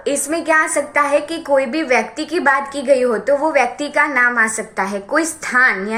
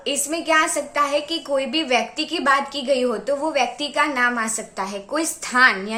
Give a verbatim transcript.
इसमें क्या आ सकता है कि कोई भी व्यक्ति की बात की गई हो तो वो व्यक्ति का नाम आ सकता है, कोई स्थान